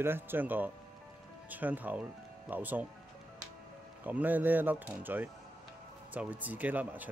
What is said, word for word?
咧將個槍頭扭鬆，咁咧呢一粒銅嘴就會自己甩埋出嚟。